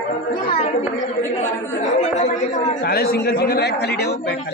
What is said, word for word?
सारे single single बैठ खाली ठेव बैठ